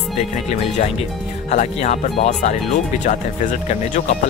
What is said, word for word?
देखने के लिए मिल जाएंगे। हालांकि यहाँ पर बहुत सारे लोग भी जाते हैं विजिट करने जो कपल